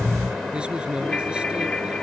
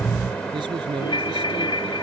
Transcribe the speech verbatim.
This was known as the Stay Plate.